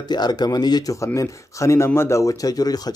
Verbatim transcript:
argamanii jechuun kanneen khaniin amma daawwachaa jiru